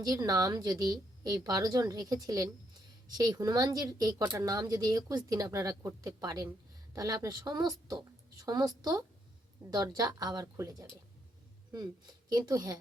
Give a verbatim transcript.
হনুমানজির নাম যদি এই বারো জন রেখেছিলেন, সেই হনুমানজির এই কটা নাম যদি একুশ দিন আপনারা করতে পারেন, তাহলে আপনার সমস্ত সমস্ত দরজা আবার খুলে যাবে। হুম কিন্তু হ্যাঁ,